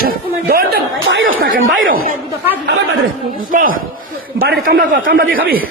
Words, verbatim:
বাইরে বাইরে আমার বাড়ির কামড়া কামড়া দিয়ে খাবি।